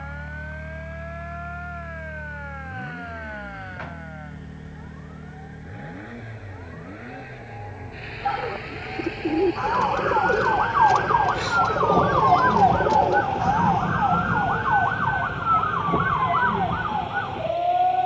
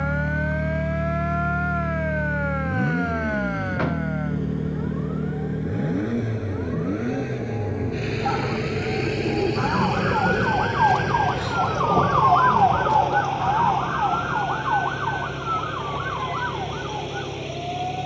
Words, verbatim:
(no speech)